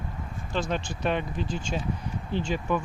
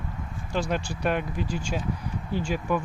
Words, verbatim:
To znaczy, tak jak widzicie, idzie powoli.